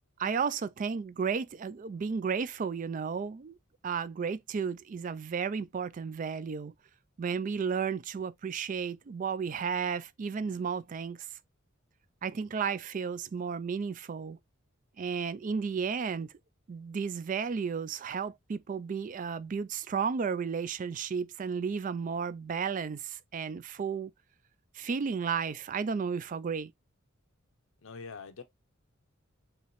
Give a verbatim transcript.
I also think great uh, being grateful, you know, uh, gratitude is a very important value when we learn to appreciate what we have, even small things. I think life feels more meaningful. And in the end, these values help people be uh, build stronger relationships and live a more balanced and full feeling life. I don't know if you agree. No, yeah, I